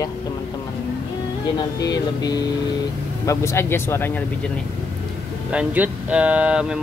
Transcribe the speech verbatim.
ya teman-teman, jadi nanti lebih bagus aja, suaranya lebih jernih. Lanjut, uh,